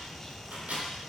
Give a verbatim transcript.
(no speech)